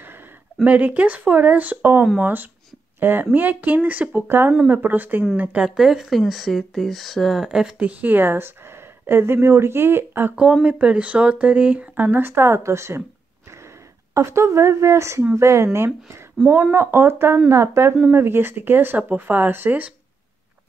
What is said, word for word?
Μερικές φορές όμως ε, μία κίνηση που κάνουμε προς την κατεύθυνση της ε, ευτυχίας ε, δημιουργεί ακόμη περισσότερη αναστάτωση. Αυτό βέβαια συμβαίνει μόνο όταν να παίρνουμε βιαστικές αποφάσεις